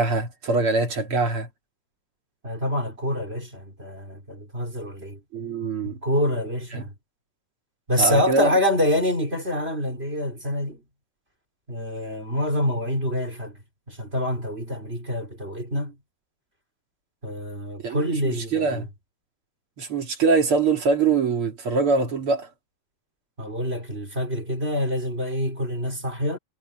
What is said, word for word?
تتفرج عليها تشجعها. آه طبعا الكورة يا باشا، انت انت بتهزر ولا ايه؟ مم. الكورة يا باشا. بس على اكتر كده. حاجة مضايقاني ان كأس العالم للأندية السنة دي آه معظم مواعيده جاية الفجر، عشان طبعا توقيت امريكا بتوقيتنا. آه يعني كل مش ال مشكلة، مش مشكلة يصلوا الفجر ويتفرجوا على طول بقى. ما بقول لك الفجر كده لازم بقى ايه، كل الناس صاحية.